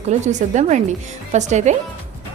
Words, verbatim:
చూసేద్దాం రండి. ఫస్ట్ అయితే